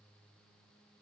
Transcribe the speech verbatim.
(no speech)